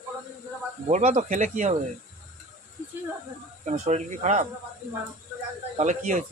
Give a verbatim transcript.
বলবা তো খেলে কি হবে? কিছুই হবে না। কেন শরীর কি খারাপ? তাহলে কি হয়েছে?